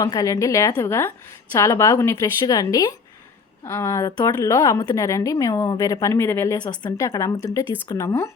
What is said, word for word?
వంకాయలు అండి, లేతవిగా చాలా బాగున్నాయి, ఫ్రెష్గా అండి. తోటల్లో అమ్ముతున్నారండి. మేము వేరే పని మీద వెళ్ళేసి వస్తుంటే అక్కడ అమ్ముతుంటే తీసుకున్నాము.